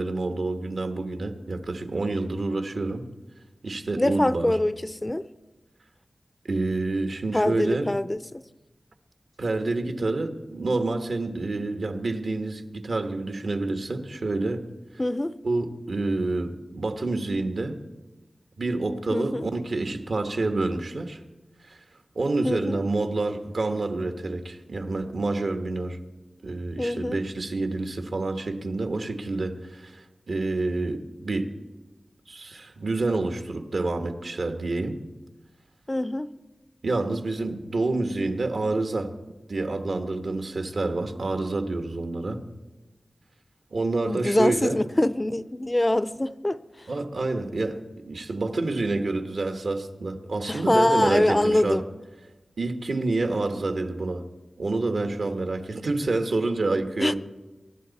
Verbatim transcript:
oldu o günden bugüne. Yaklaşık on yıldır uğraşıyorum. İşte Ne un farkı var var. o ikisinin? Ee, şimdi Perdeli şöyle, perdesiz. perdeli gitarı normal senin e, yani bildiğiniz gitar gibi düşünebilirsin. Şöyle Hı hı. bu e, Batı müziğinde bir Hı oktavı hı. on iki eşit parçaya bölmüşler. Onun Hı üzerinden hı. modlar, gamlar üreterek yani majör, minör, e, Hı işte hı. beşlisi, yedilisi falan şeklinde o şekilde e, bir düzen oluşturup devam etmişler diyeyim. Hı hı. Yalnız bizim Doğu müziğinde arıza diye adlandırdığımız sesler var. Arıza diyoruz onlara. Onlar da Düzensiz mi? şöyle, Ni- Niye arıza? a- aynen ya işte Batı müziğine göre düzensiz aslında. Aslında ben de Ha, merak evet, ettim şu an. anladım. İlk kim niye arıza dedi buna? Onu da ben şu an merak ettim. Sen sorunca Aykı'ya.